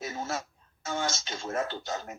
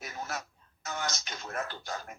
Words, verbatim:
en una base que fuera totalmente